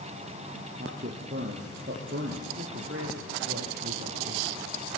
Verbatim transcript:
After a turn, stop turning.